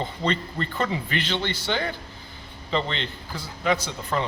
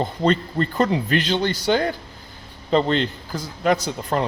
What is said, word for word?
We, we couldn't visually see it, but we, because that's at the front of